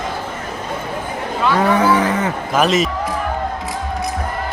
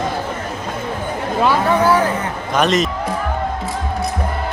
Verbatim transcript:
காலி